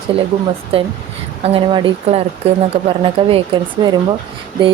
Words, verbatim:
ചില ഗുമസ്തൻ അംഗനവാടി ക്ലർക്ക് എന്നൊക്കെ പറഞ്ഞൊക്കെ വേക്കൻസി വരുമ്പോൾ